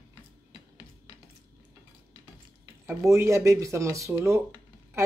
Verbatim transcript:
aboyi abebi sama solo